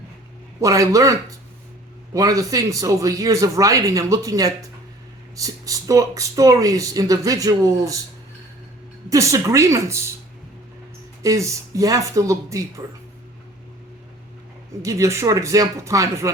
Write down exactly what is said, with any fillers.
what I learned, one of the things over years of writing and looking at sto- stories, individuals, disagreements, is you have to look deeper. I'll give you a short example. Time is running.